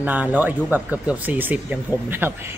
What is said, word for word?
นานแล้วอายุแบบเกือบเกือบสี่สิบอย่างผมนะครับ